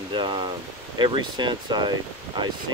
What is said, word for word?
And uh, ever since I, I seen